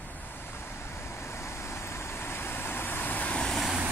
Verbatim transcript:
(no speech)